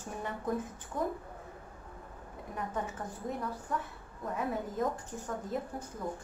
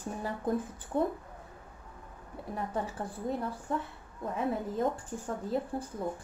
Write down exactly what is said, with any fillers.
نتمنى نكون فدتكم لان عطى لك زوينه بصح وعمليه واقتصاديه في نفس الوقت.